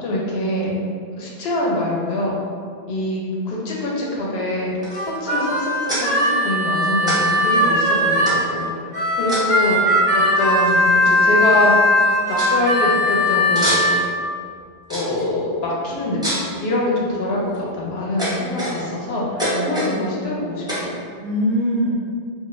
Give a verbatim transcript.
좀 이렇게 수채화를 말고요. 이 굵직굵직하게 삭삭삭삭삭삭 그림이 완성된 되게 멋있어 보이더라고요. 그리고 어떤 그쵸. 제가 납부할 때 느꼈던 그 어 막히는 느낌 이런 게 좀 덜할 것 같다. 막연한 생각이 있어서 한번 정말 시도해 보고 싶어요. 음.